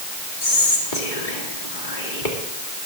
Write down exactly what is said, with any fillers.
Student rated.